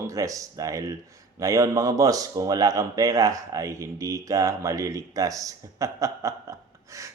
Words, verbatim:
Congress. Dahil ngayon mga boss, kung wala kang pera ay hindi ka maliligtas.